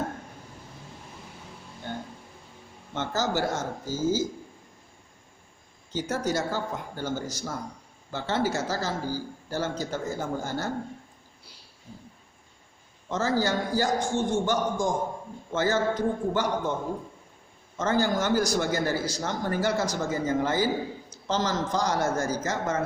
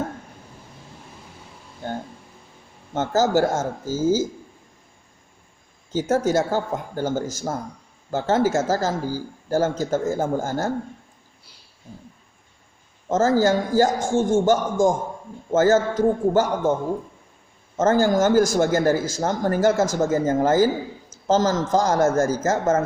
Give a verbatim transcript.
ya, maka berarti kita tidak kafah dalam berislam. Bahkan dikatakan di dalam kitab I'lamul Anan, orang yang ya'khudhu ba'dahu wa yatruku ba'dahu, orang yang mengambil sebagian dari Islam, meninggalkan sebagian yang lain, paman fa'ala dzalika, barang